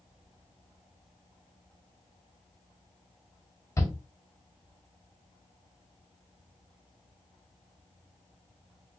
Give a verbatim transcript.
(no speech)